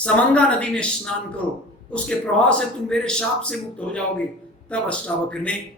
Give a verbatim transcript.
समंगा नदी में स्नान करो, उसके प्रवाह से तुम मेरे शाप से मुक्त हो जाओगे। तब अष्टावक्र ने